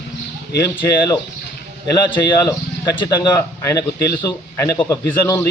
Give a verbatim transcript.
ఏం చేయాలో ఎలా చేయాలో ఖచ్చితంగా ఆయనకు తెలుసు. ఆయనకు ఒక విజన్ ఉంది.